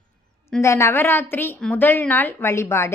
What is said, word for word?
இந்த நவராத்திரி முதல் நாள் வழிபாடு.